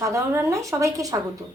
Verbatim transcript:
সাধারণ রান্নায় সবাইকে স্বাগত।